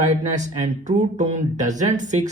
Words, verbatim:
brightness and true tone doesn't fix